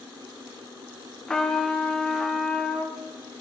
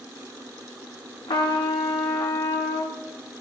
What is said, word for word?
(no speech)